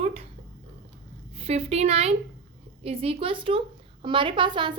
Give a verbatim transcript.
root fifty nine is equals to, हमारे पास answer